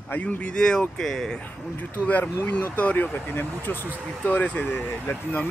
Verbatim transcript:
Hay un video que un youtuber muy notorio que tiene muchos suscriptores de Latinoamérica